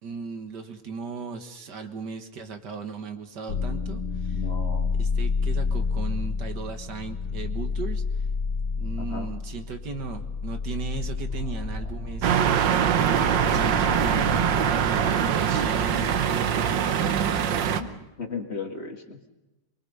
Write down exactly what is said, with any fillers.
Mm, los últimos álbumes que ha sacado no me han gustado tanto. No. Este que sacó con Ty Dolla Sign, eh, Vultures, mm, siento que no, no tiene eso que tenían álbumes.